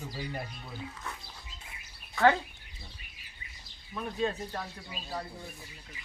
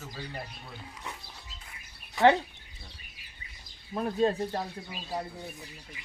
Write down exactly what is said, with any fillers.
મને જે હશે ચાલશે તો હું કાઢી દઉં.